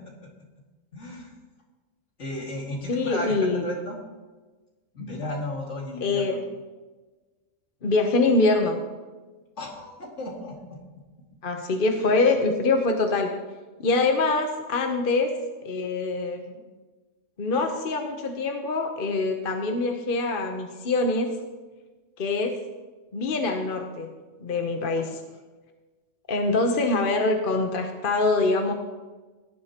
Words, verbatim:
Eh, ¿en qué Sí, temporada viajaste por y esto? ¿Verano, otoño, invierno? eh, viajé en invierno, así que fue, el frío fue total. Y además, antes, eh, no hacía mucho tiempo, eh, también viajé a Misiones, que es bien al norte de mi país. Entonces, haber contrastado, digamos,